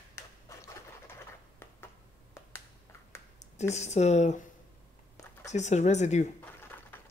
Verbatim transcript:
This is a this is a residue.